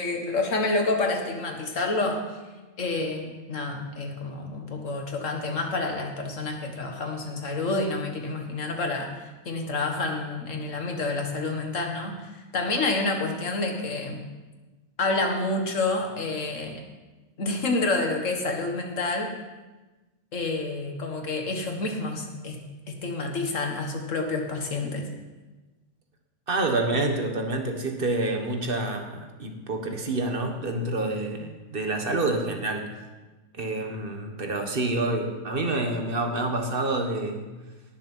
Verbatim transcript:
Pero llamen loco para estigmatizarlo, eh, nada, es como un poco chocante más para las personas que trabajamos en salud y no me quiero imaginar para quienes trabajan en el ámbito de la salud mental, ¿no? También hay una cuestión de que habla mucho eh, dentro de lo que es salud mental, eh, como que ellos mismos estigmatizan a sus propios pacientes. Ah, totalmente, totalmente. Existe mucha hipocresía, ¿no? Dentro de, de la salud en general. Eh, pero sí, hoy, a mí me, me, ha, me ha pasado de